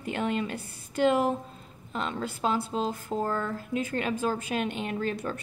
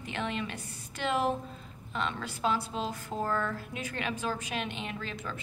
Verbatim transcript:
The ileum is still um, responsible for nutrient absorption and reabsorption.